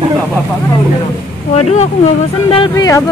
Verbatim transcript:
Waduh, aku nggak bawa sendal, Pi. Apa